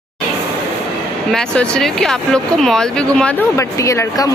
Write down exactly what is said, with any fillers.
मैं सोच रही हूँ कि आप लोग को मॉल भी घुमा दूँ, बट ये लड़का